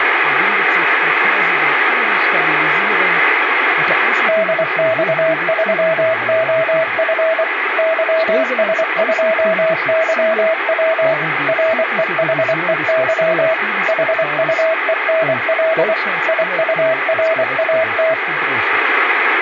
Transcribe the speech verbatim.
verbindet sich die Phase der inneren Stabilisierung mit der außenpolitischen Rehabilitierung der Weimarer Republik. Stresemanns außenpolitische Ziele waren die friedliche Revision des Versailler Friedensvertrages und Deutschlands Anerkennung als gleichberechtigte Großmacht.